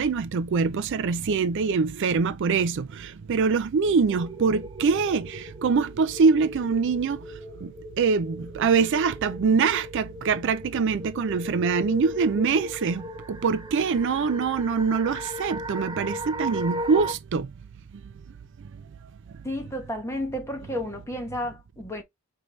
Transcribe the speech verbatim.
y nuestro cuerpo se resiente y enferma por eso. Pero los niños, ¿por qué? ¿Cómo es posible que un niño eh, a veces hasta nazca prácticamente con la enfermedad? Niños de meses, ¿por qué? No, no, no, no lo acepto, me parece tan injusto. Sí, totalmente, porque uno piensa, bueno,